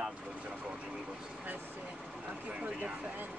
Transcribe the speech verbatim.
Altro non se ne accorge, quindi eh sì, anche col defender.